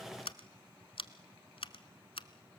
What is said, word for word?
(no speech)